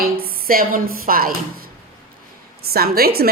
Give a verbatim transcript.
seven five. So I'm going to